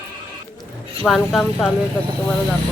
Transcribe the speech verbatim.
बांधकाम चालू आहे कसं तुम्हाला दाखव.